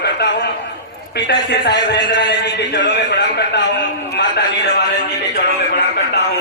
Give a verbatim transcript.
करता हूँ, पिता से साहेब हरेंद्र जी के चरणों में प्रणाम करता हूँ, माता वीरमाला जी के चरणों में प्रणाम करता हूँ।